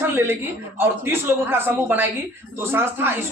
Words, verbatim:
ले लेगी और तीस लोगों का समूह बनाएगी तो संस्था